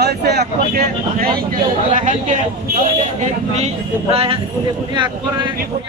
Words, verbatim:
আকবরকে এই রাহেলকে উনি আকবরের